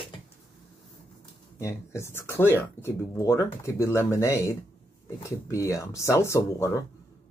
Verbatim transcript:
Yeah, because it's clear. It could be water. It could be lemonade. It could be um, seltzer water.